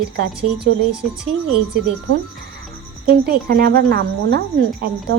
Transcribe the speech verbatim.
এর কাছেই চলে এসেছি। এই যে দেখুন, কিন্তু এখানে আবার নামবো না, একদম